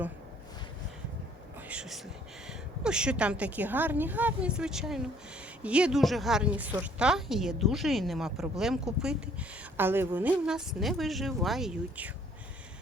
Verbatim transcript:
Ой, щось. Ну, що там такі гарні, гарні, звичайно. Є дуже гарні сорта, є дуже і нема проблем купити, але вони в нас не виживають.